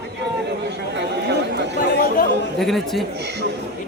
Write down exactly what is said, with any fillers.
দেখে নিচ্ছি।